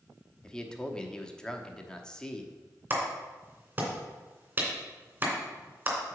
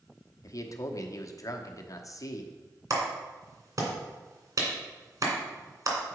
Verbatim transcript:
If he had told me that he was drunk and did not see